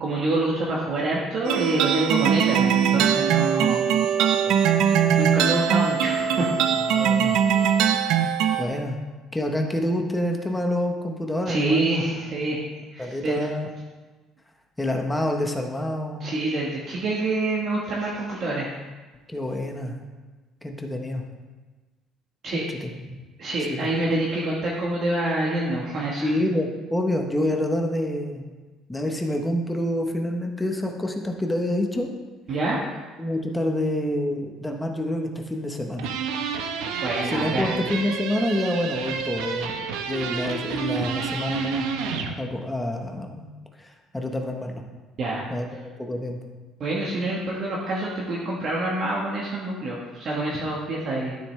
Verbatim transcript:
Como yo lo uso para jugar harto, eh, lo tengo con Ethernet, entonces no, nunca lo he usado mucho. Bueno, qué bacán que te guste el tema de los computadores, igual. Sí, sí. Caleta, De- el armado, el desarmado. sí, desde chica que me gustan más computadores. Qué buena. Qué entretenido. Qué entretenido. Sí, sí, Sí, ahí me tenéis que contar cómo te va yendo con eso. sí, pues, obvio. Yo voy a tratar de, de ver si me compro finalmente esas cositas que te había dicho. ¿Ya? Voy a tratar de, de armar, yo creo que este fin de semana. Si Buena, no puedo este fin de ya. semana, ya bueno, voy todo de la, en la semana nomás a, co- a, a tratar de armarlo. Ya. Va a tener un poco de tiempo. Bueno, si no, en el peor de los casos, te puedes comprar un armado con esos núcleos, o sea, con esas piezas ahí.